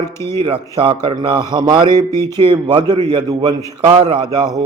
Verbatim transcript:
की रक्षा करना। हमारे पीछे वज्र यदुवंश का राजा हो।